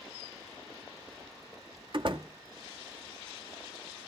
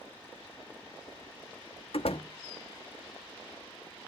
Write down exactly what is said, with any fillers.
(no speech)